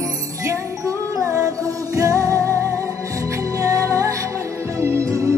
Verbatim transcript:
Yang ku lakukan hanyalah menunggu.